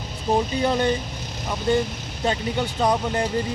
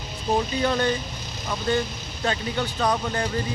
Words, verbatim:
security ਵਾਲੇ, ਆਪਣੇ technical staff, library